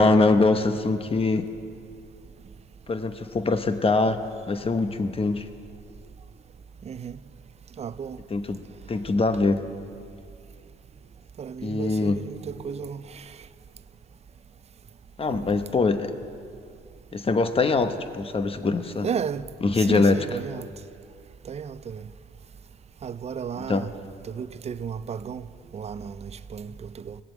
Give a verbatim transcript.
Ah, não, eu gosto assim que, por exemplo, se eu for pra setar, vai ser útil, entende? Uhum. Ah, bom. Tem tudo, tem tudo a ver. Para mim e... não vai ser muita coisa não. Ah, mas pô, esse negócio tá em alta, tipo, cibersegurança é, em rede sim, elétrica. Tá em alta, tá em alta, velho. Agora lá, então. Tu viu que teve um apagão lá na, na Espanha, em Portugal?